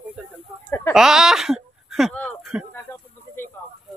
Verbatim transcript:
Ah!